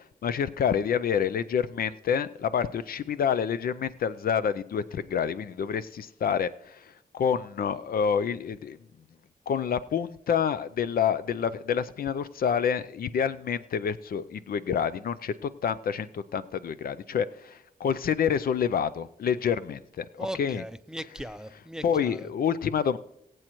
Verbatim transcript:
ma cercare di avere leggermente la parte occipitale leggermente alzata di due tre gradi, quindi dovresti stare con, uh, il, con la punta della, della, della spina dorsale idealmente verso i due gradi, non centottanta centottantadue gradi, cioè col sedere sollevato leggermente. Ok, okay, mi è chiaro. Mi è Poi chiaro. ultima domanda.